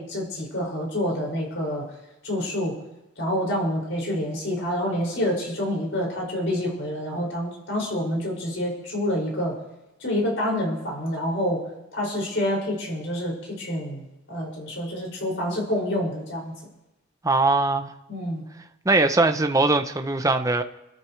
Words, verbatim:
这几个合作的那个住宿，然后让我们可以去联系他，然后联系了其中一个，他就立即回了，然后当当时我们就直接租了一个，就一个单人房，然后它是 share kitchen， 就是 kitchen， 呃，怎么说，就是厨房是共用的这样子。啊，嗯，那也算是某种程度上的